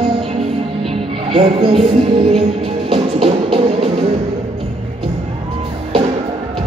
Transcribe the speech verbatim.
Got no fear to